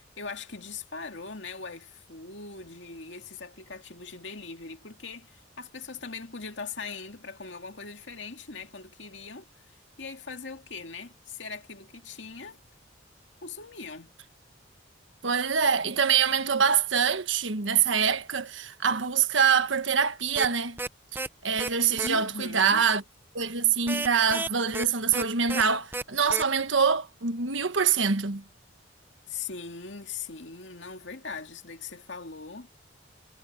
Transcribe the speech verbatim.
Eu acho que disparou, né, o iFood e esses aplicativos de delivery, porque as pessoas também não podiam estar saindo para comer alguma coisa diferente, né, quando queriam. E aí fazer o quê, né? Se era aquilo que tinha, consumiam. Pois é, e também aumentou bastante nessa época a busca por terapia, né? É, exercício de Uhum. autocuidado, coisa assim, para valorização da saúde mental. Nossa, aumentou mil por cento. Sim, sim, não, verdade, isso daí que você falou.